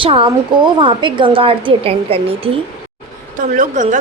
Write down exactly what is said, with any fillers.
शाम को वहाँ पे गंगा आरती अटेंड करनी थी, तो हम लोग गंगा